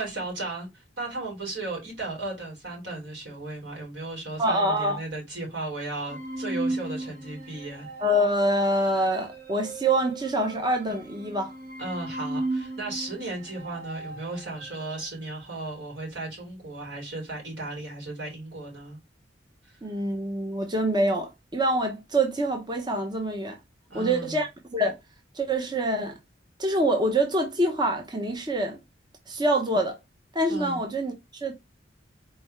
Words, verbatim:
嚣张。那他们不是有一等、二等、三等的学位吗？有没有说三五年内的计划，我要最优秀的成绩毕业？呃，我希望至少是二等一吧。嗯，好。那十年计划呢？有没有想说十年后我会在中国，还是在意大利，还是在英国呢？嗯，我真没有，一般我做计划不会想的这么远。我觉得这样嗯子，这个是，就是我我觉得做计划肯定是需要做的，但是呢，嗯我觉得你是